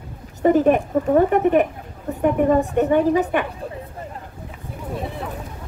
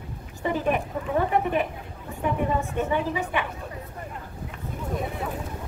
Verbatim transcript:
一人でここ大田区で子育てをしてまいりました。